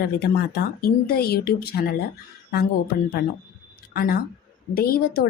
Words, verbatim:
விதமாக தான் இந்த யூடியூப் சேனலை நாங்கள் ஓப்பன் பண்ணோம். ஆனால் தெய்வத்தோட